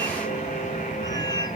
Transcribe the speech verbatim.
(no speech)